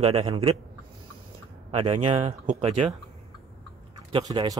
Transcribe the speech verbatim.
nggak ada hand grip, adanya hook aja. Jok sudah iso